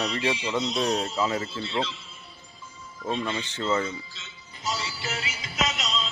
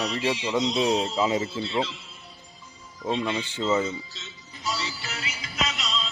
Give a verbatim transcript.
Video தொடர்ந்து காண இருக்கின்றோம். ஓம் நம சிவாயம்.